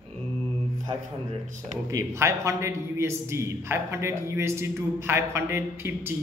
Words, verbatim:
Mm, five hundred. Sir. Okay, five hundred U S D. five hundred U S D to five hundred fifty